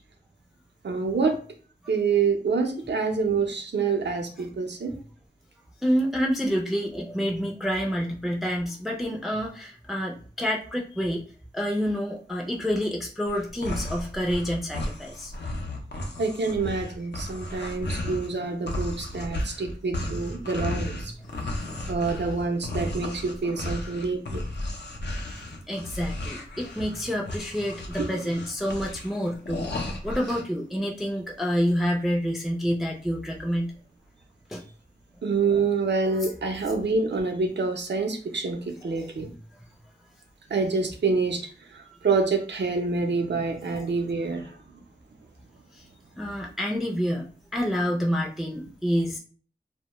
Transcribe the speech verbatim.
Uh, what i- was it as emotional as people say? Mm, absolutely, it made me cry multiple times, but in a, uh cathartic way. Uh, you know, uh, it really explored themes of courage and sacrifice. I can imagine. Sometimes those are the books that stick with you the longest, uh, the ones that makes you feel something deeply. Exactly, it makes you appreciate the present so much more too. What about you? Anything uh, you have read recently that you'd recommend? Mm, well, I have been on a bit of science fiction kick lately. I just finished Project Hail Mary by Andy Weir. Uh, Andy Weir. I love the Martin. Is